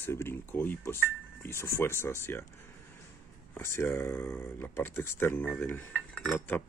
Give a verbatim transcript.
Se brincó y pues hizo fuerza hacia, hacia la parte externa de la tapa.